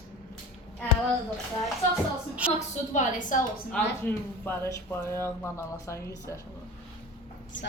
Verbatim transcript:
Əladır dostlar. Çox sağ olsun. Maksud var, sağ olsunlar. Altın barış bayağından alasan yüz yaşında.